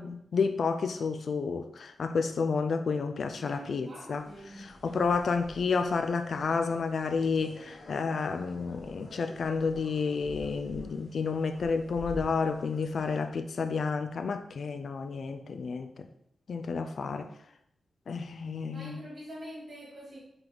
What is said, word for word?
dei pochi su su a questo mondo a cui non piaccia la pizza. Ho provato anch'io a farla a casa, magari, ehm, cercando di di di non mettere il pomodoro, quindi fare la pizza bianca, ma che no, niente, niente, niente da fare. Ma Eh improvvisamente così